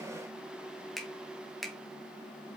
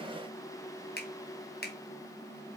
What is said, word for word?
(no speech)